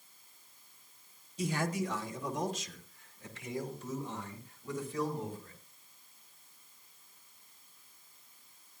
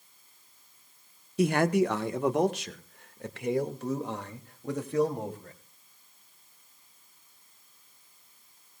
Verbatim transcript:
He had the eye of a vulture, a pale blue eye with a film over it.